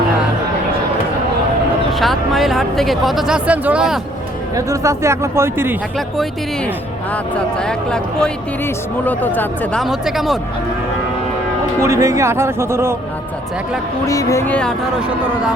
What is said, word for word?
সাত মাইল হাট থেকে কত চাচ্ছেন জোড়া? এক লাখ পঁয়ত্রিশ এক লাখ পঁয়ত্রিশ আচ্ছা আচ্ছা এক লাখ পঁয়ত্রিশ মূলত চাচ্ছে। দাম হচ্ছে কেমন? কুড়ি ভেঙে আঠারো সতেরো আচ্ছা আচ্ছা এক লাখ কুড়ি ভেঙে আঠারো সতেরো দাম